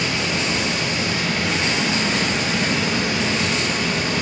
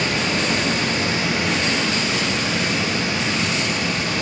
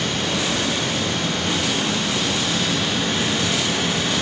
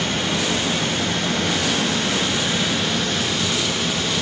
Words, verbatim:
(no speech)